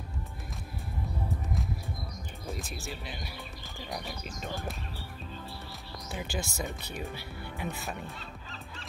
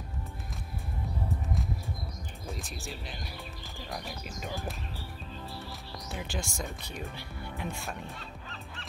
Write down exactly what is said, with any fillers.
Way too zoomed in. They're on there being adorable. They're just so cute and funny.